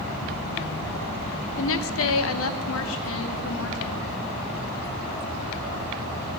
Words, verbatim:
The next day, I left Marsh Inn for Martin.